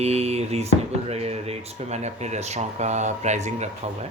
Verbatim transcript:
Reasonable rates पे मैंने अपने रेस्टोरेंट का प्राइसिंग रखा हुआ है।